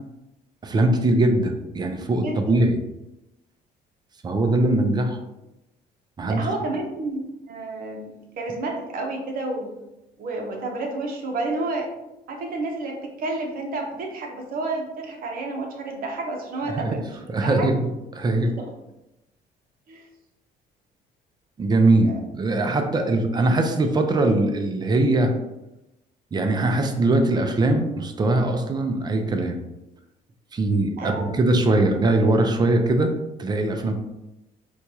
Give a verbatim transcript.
افلام كتير جدا يعني فوق جدا. الطبيعي. فهو ده اللي منجحه. لا محدش. هو كمان آه، كاريزماتيك قوي كده و... و... وتعبيرات وشه، وبعدين هو عارف انت الناس اللي بتتكلم فانت بتضحك، بس هو انت بتضحك على ايه؟ انا ما قلتش حاجه تضحك، بس عشان هو لا ايوه بيضحك. ايوه ايوه. جميل. حتى ال- انا حاسس الفتره اللي هي، يعني انا حاسس دلوقتي الافلام مستواها اصلا اي كلام. في قبل اه كده شويه، ارجعي لورا شويه كده تلاقي الافلام